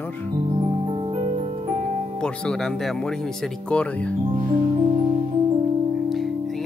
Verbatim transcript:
por su grande amor y misericordia.